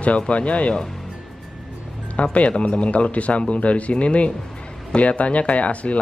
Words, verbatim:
Jawabannya ya apa ya teman-teman, kalau disambung dari sini nih kelihatannya kayak asli